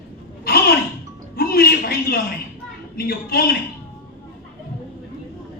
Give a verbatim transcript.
ஆமாண்ணே, உண்மையிலேயே பயந்து வாங்கண்ணே. நீங்க போங்கண்ணே.